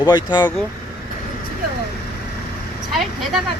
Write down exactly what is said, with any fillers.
오바이트하고 잘 되다가